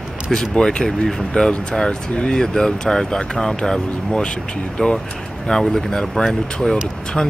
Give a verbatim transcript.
This your boy K B from Dubs and Tires T V at dubs and tires dot com. Tires was more shipped to your door. Now we're looking at a brand new Toyota Tundra.